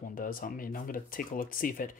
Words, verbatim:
one does on me. Now I'm going to take a look to see if it